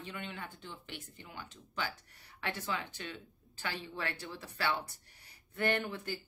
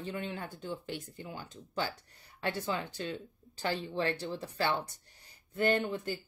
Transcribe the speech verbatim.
You don't even have to do a face if you don't want to, but I just wanted to tell you what I did with the felt. Then with the